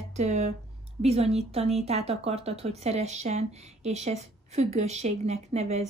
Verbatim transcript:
kellett bizonyítani, tehát akartad, hogy szeressen, és ez függőségnek nevez,